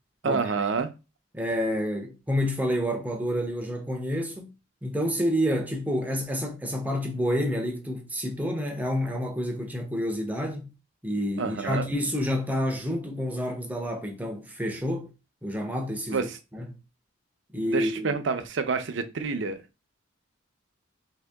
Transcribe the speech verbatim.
Aham. É, como eu te falei, o Arpoador ali eu já conheço. Então seria, tipo, essa, essa, essa parte boêmia ali que tu citou, né? É, um, é uma coisa que eu tinha curiosidade. E, e já que Aham. isso já tá junto com os Arcos da Lapa, então fechou. Eu já mato esses dois, Você, né? deixa eu te E perguntar, você gosta de trilha?